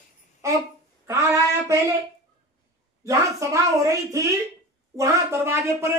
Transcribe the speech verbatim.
अब कार आया पहले, जहां सभा हो रही थी वहां दरवाजे पर